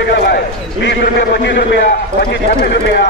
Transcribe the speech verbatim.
वीस रुपये, पच्चीस रुपया, पच्चीस छब्बीस रुपया।